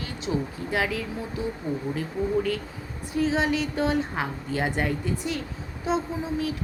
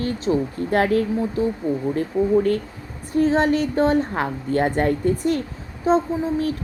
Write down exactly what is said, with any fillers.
চৌকিদারের মতো পোহরে পোহরে শৃগালের দল হাঁক দিয়া যাইতেছে, তখনও মিট